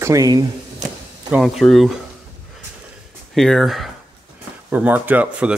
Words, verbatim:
clean, gone through here. We're marked up for the